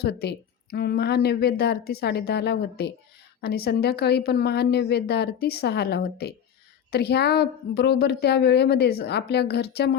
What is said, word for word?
होते. महानैवेद्य आरती साडेदहाला होते आणि संध्याकाळी पण महानैवेद्य आरती सहाला होते. तर ह्या बरोबर त्या वेळेमध्येच आपल्या घरच्या